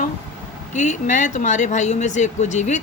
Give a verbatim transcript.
कि मैं तुम्हारे भाइयों में से एक को जीवित